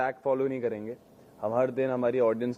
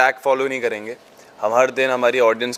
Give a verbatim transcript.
Tag follow नहीं करेंगे। हम हर दिन हमारी ऑडियंस